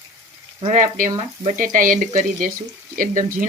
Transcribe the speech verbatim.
હવે આપણે એમાં બટેટા એડ કરી દેશું, એકદમ ઝીણા